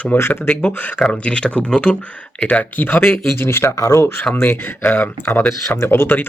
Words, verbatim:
সময়ের সাথে দেখব, কারণ জিনিসটা খুব নতুন। এটা কিভাবে এই জিনিসটা আরও সামনে আমাদের সামনে অবতারিত